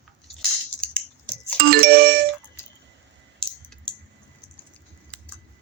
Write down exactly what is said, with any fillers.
(no speech)